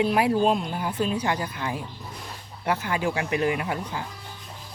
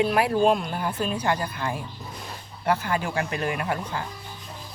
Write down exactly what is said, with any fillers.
เป็นไม้รวมนะคะซึ่งนิชาจะขายราคาเดียวกันไปเลยนะคะลูกค้า